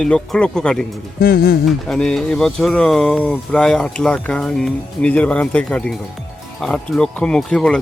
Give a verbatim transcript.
lakh lakh cutting করি মানে এবছর প্রায় আট লাখ নিজের বাগান থেকে কাটিং করি আট লক্ষ মুখে বলা